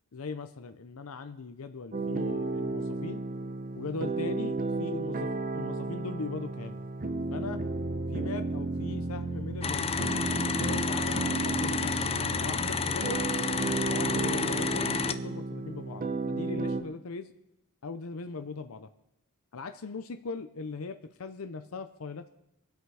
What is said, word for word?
زي مثلا ان انا عندي جدول فيه الموظفين وجدول تاني فيه الموظفين الموظفين دول بيقبضوا كام، فانا في ماب او في سهم من المرتبطين ببعض، فدي ريليشنال داتابيز او داتابيز مربوطه ببعضها، على عكس النو سيكوال اللي هي بتتخزن نفسها في فايلات